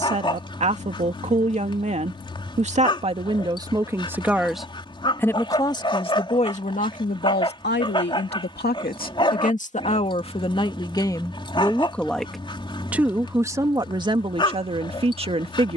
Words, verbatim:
sat up, affable, cool young man who sat by the window smoking cigars, and at McCloskey's the boys were knocking the balls idly into the pockets against the hour for the nightly game, were look-alike, two who somewhat resemble each other in feature and figure.